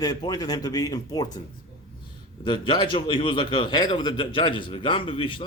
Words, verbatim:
they appointed him to be important. The judge of he was like a head of the judges.